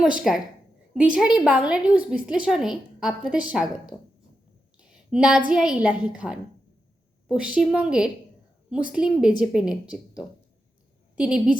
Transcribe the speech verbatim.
নমস্কার, দিশারি বাংলা নিউজ বিশ্লেষণে আপনাদের স্বাগত। নাজিয়া ইলাহি খান পশ্চিমবঙ্গের মুসলিম বিজেপি নেতৃত্ব। তিনি